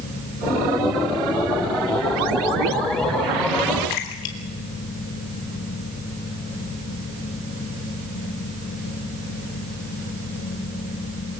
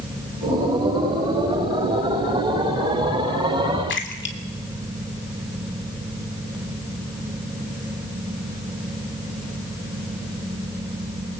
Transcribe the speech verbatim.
(no speech)